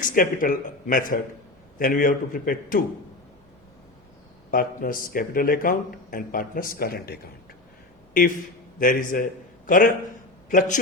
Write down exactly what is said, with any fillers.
capital method, then we have to prepare two, partner's capital account and partner's current account. If there is a current fluctuation